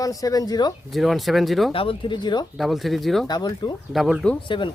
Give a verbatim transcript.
one seven zero zero one seven zero double three zero double three zero double two double two seven